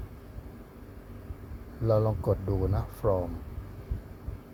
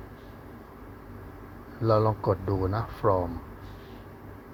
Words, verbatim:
เราลองกดดูนะ from